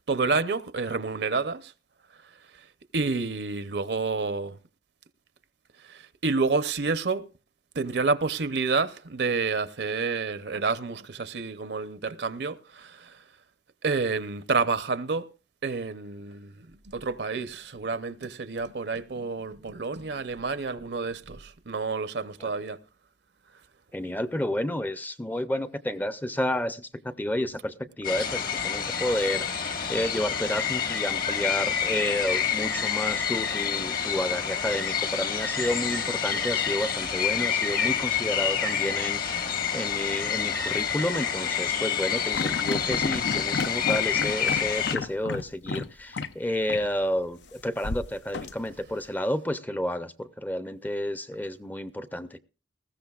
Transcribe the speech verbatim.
todo el año, eh, remuneradas. Y luego, y luego si eso, tendría la posibilidad de hacer Erasmus, que es así como el intercambio, en- trabajando en otro país. Seguramente sería por ahí por Polonia, Alemania, alguno de estos. No lo sabemos todavía. Genial, pero bueno, es muy bueno que tengas esa, esa expectativa y esa perspectiva de pues, justamente poder eh, llevar tu Erasmus y ampliar eh, mucho más tu, tu, tu bagaje académico. Para mí ha sido muy importante, ha sido bastante bueno, ha sido muy considerado también en, en mi, en mi currículum. Entonces, pues bueno, te incentivo que si tienes como tal ese, ese deseo de seguir eh, preparándote académicamente por ese lado, pues que lo hagas, porque realmente es, es muy importante.